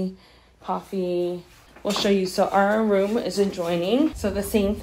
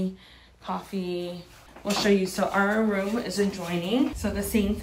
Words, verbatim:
coffee. We'll show you. So our room is adjoining. So the same thing.